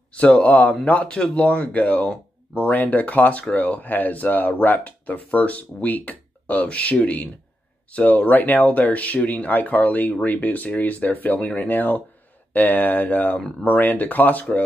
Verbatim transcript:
So, um, not too long ago, Miranda Cosgrove has uh, wrapped the first week of shooting. So, right now, they're shooting iCarly reboot series. They're filming right now. And um, Miranda Cosgrove